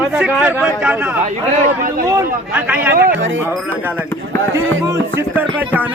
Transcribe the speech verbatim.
जाना